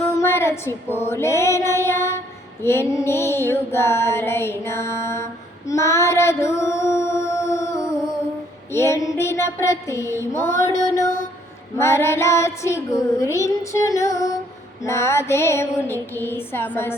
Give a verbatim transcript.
మరచిపోలేనయ్యా, ఎన్ని యుగాలైనా మారదు. ఎండిన ప్రతి మోడును మరలా చిగురించును, నా దేవునికి సమస్త